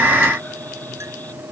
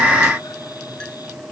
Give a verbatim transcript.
(no speech)